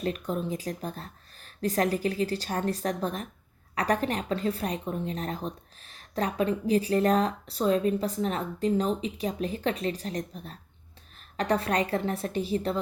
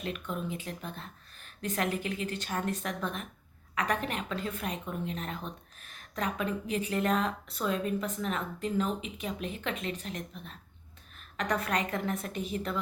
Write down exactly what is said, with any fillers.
Cutlet करून घेतलेत बघा. दिसायला देखील किती छान दिसतात बघा. आता की नाही आपण हे फ्राय करून घेणार आहोत. तर आपण घेतलेल्या सोयाबीनपासून अगदी नऊ इतके आपले हे कटलेट झालेत बघा. आता फ्राय करण्यासाठी ही तर